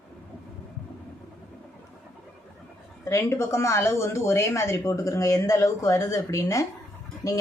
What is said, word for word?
ரெண்டு பக்கமும் அளவு வந்து ஒரே மாதிரி போட்டுக்கிறோங்க. எந்த அளவுக்கு வருது அப்படின்னு